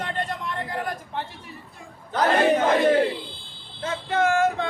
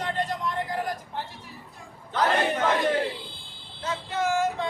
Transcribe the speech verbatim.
मारेकऱ्याला फाशीची शिक्षा झाली पाहिजे. डॉक्टर